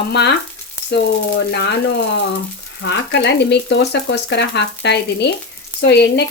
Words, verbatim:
ಅಮ್ಮ. ಸೊ ನಾನು ಹಾಕಲ್ಲ, ನಿಮಗೆ ತೋರ್ಸೋಕ್ಕೋಸ್ಕರ ಹಾಕ್ತಾ ಇದ್ದೀನಿ. ಸೊ ಎಣ್ಣೆ